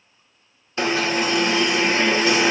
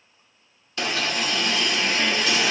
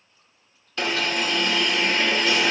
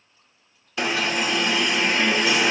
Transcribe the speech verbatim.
(no speech)